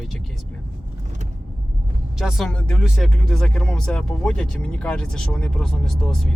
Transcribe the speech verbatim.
якийсь, блін. Часом дивлюся, як люди за кермом себе поводять, і мені кажеться, що вони просто не з того світу.